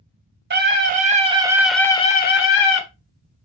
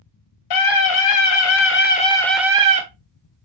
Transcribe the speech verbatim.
(no speech)